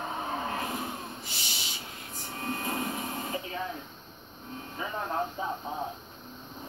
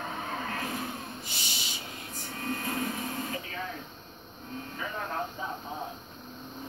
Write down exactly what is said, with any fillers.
Shit. Turn on non-stop, huh?